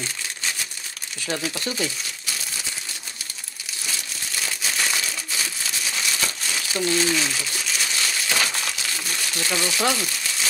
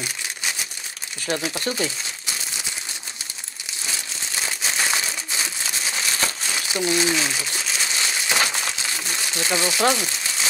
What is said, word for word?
Сейчас одной посылкой. Что мы имеем тут? Заказал сразу.